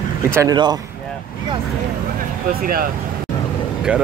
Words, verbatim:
You turned it off? Yeah. Pussy down.